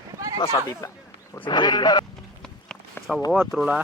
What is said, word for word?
சாப்பிட்டுக்கலாம் ஒரு single over த்ரோல